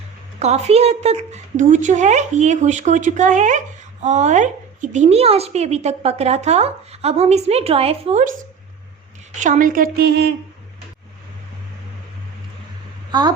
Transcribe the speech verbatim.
काफ़ी हद तक दूध जो है ये खुश्क हो चुका है और ये धीमी आंच पे अभी तक पक रहा था। अब हम इसमें ड्राई फ्रूट्स शामिल करते हैं। आप